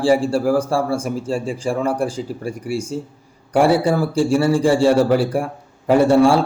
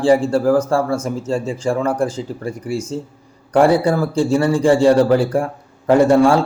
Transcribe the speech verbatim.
ಆಗಿದ್ದ ವ್ಯವಸ್ಥಾಪನಾ ಸಮಿತಿ ಅಧ್ಯಕ್ಷ ಅರುಣಾಕರ್ ಶೆಟ್ಟಿ ಪ್ರತಿಕ್ರಿಯಿಸಿ, ಕಾರ್ಯಕ್ರಮಕ್ಕೆ ದಿನನಿಗದಿಯಾದ ಬಳಿಕ ಕಳೆದ ನಾಲ್ಕು